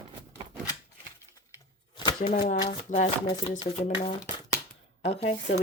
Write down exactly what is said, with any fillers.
Gemini, last messages for Gemini. Okay, so